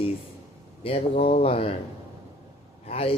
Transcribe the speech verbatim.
Never gonna learn how they